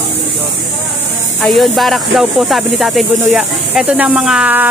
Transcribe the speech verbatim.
Ayun, barracks daw po sabi ni Tatay Bunuya. Ito ng mga